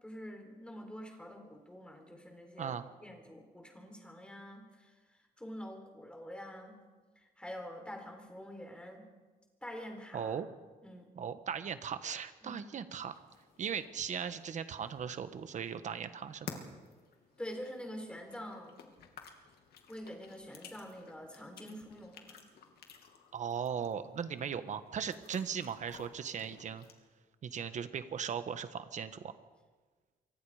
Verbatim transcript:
不是那么多朝的古都嘛，就是那些古啊，建筑、古城墙呀、钟楼、鼓楼呀，还有大唐芙蓉园、大雁塔。哦嗯，哦，大雁塔，大雁塔，因为西安是之前唐朝的首都，所以有大雁塔是吗？对，就是那个玄奘为给那个玄奘那个藏经书用的。哦，那里面有吗？它是真迹吗？还是说之前已经已经就是被火烧过，是仿建筑啊？